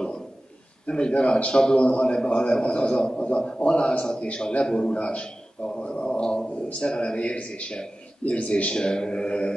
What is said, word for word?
Nem egy bevált sablon, hanem, hanem az, az, a, az a alázat és a leborulás, a, a, a szerelem érzése, érzése